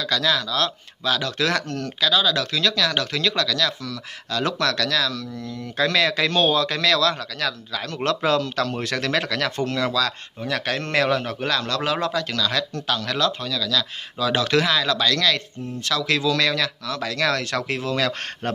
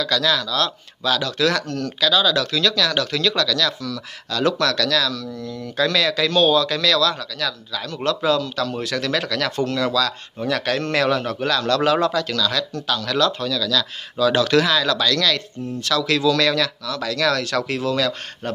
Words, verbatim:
cả nhà đó. Và đợt thứ cái đó là đợt thứ nhất nha. Đợt thứ nhất là cả nhà à, lúc mà cả nhà cái me cái mô cái meo á là cả nhà rải một lớp rơm tầm mười xăng ti mét là cả nhà phun qua rồi nhà cái meo lên rồi cứ làm lớp lớp lớp đó chừng nào hết tầng hết lớp thôi nha cả nhà. Rồi đợt thứ hai là bảy ngày sau khi vô meo nha. Đó, bảy ngày sau khi vô meo là